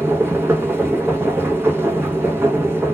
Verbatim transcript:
(no speech)